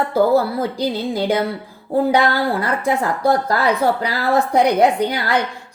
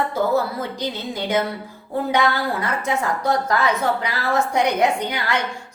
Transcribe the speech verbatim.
സത്വവും മുറ്റി നിന്നിടും. ഉണ്ടാം ഉണർച്ച സത്വത്താൽ സ്വപ്നാവസ്ഥ രജസിനാൽ